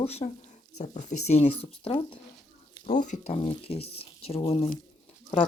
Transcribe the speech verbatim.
Це професійний субстрат, профі там якийсь червоний.